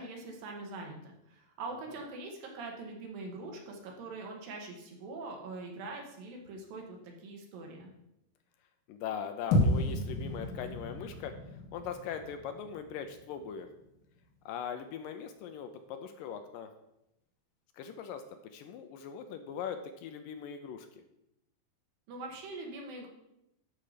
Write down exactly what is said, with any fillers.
если сами заняты. А у котенка есть какая-то любимая игрушка, с которой он чаще всего э, играется или происходят вот такие истории? Да, да, у него есть любимая тканевая мышка. Он таскает ее по дому и прячет в обуви. А любимое место у него под подушкой у окна. Скажи, пожалуйста, почему у животных бывают такие любимые игрушки? Ну, вообще, любимые